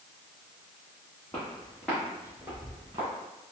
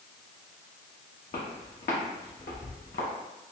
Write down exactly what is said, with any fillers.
(no speech)